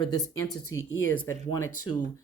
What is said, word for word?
this entity is that wanted to